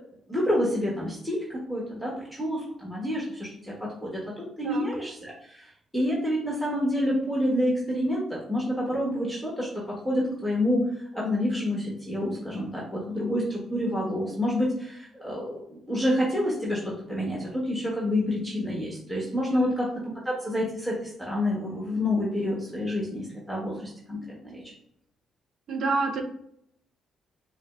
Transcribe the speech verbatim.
Выбрала себе там стиль какой-то, да, прическу, там одежду, всё, что те подходит, а тут ты Так. меняешься. И это ведь на самом деле поле для экспериментов. Можно попробовать что-то, что подходит к твоему обновившемуся телу, скажем так, вот к другой структуре волос. Может быть, э, уже хотелось тебе что-то поменять, а тут еще как бы и причина есть. То есть можно вот как-то попытаться зайти с этой стороны в в новый период своей жизни, если это о возрасте конкретно речь. Да, ты